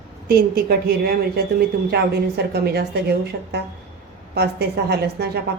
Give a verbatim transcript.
तीन तिखट हिरव्या मिरच्या तुम्ही तुमच्या आवडीनुसार कमी जास्त घेऊ शकता. पाच ते सहा लसणाच्या पाकळ्या